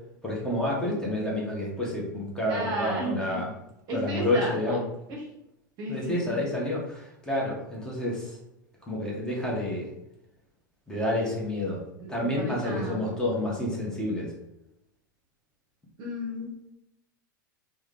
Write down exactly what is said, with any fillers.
Porque es como Apple, tenés la misma que después se, cada, cada, Claro, una, es cada grueso, esa. digamos. o- No Sí, es sí, esa, de ahí sí. salió. Claro, entonces como que deja de, de dar ese miedo. También Por pasa que esa. somos todos más insensibles. mm,